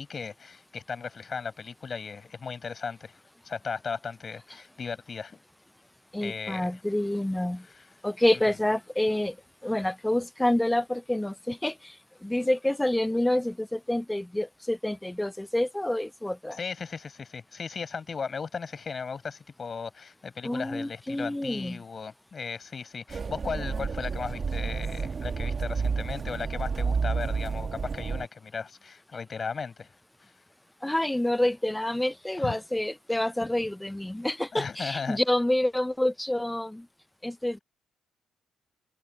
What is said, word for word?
que, que están reflejadas en la película y es, es muy interesante. O sea, está, está bastante divertida. El eh, Padrino. Ok, pues eh, bueno, acá buscándola porque no sé. Dice que salió en mil novecientos setenta y dos. ¿Es esa o es otra? Sí, sí, sí, sí, sí, sí, sí, sí, es antigua. Me gustan ese género, me gusta así tipo de películas okay. del estilo antiguo. Eh, sí, sí. ¿Vos cuál, cuál fue la que más viste, la que viste recientemente o la que más te gusta ver, digamos? Capaz que hay una que mirás reiteradamente. Ay, no, reiteradamente va a ser, te vas a reír de mí. Yo miro mucho este